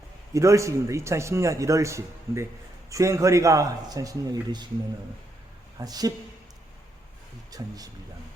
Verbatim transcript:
일월식입니다. 이천십 년 일월식. 근데 주행 거리가 이천십 년 일월식이면은 한 십, 이천이십일 년